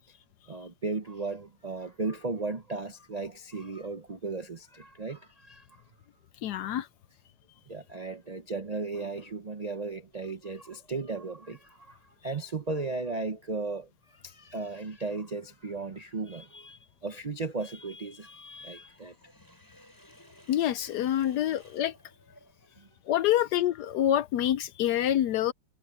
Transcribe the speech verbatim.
uh, built one uh, built for one task like Siri or Google Assistant, right? Yeah. Yeah, and uh, general A I, human level intelligence is still developing, and super A I like uh, uh, intelligence beyond human, or future possibilities like that. Yes. Uh, do you, like what do you think? What makes A I learn?